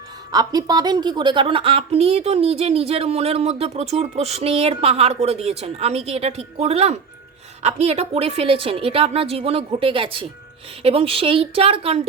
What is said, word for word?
আপনি পাবেন কি করে? কারণ আপনি তো নিজে নিজের মনের মধ্যে প্রচুর প্রশ্নের পাহাড় করে দিয়েছেন। আমি কি এটা ঠিক করলাম? আপনি এটা করে ফেলেছেন, এটা আপনার জীবনে ঘটে গেছে এবং সেইটার কন্টিনিউ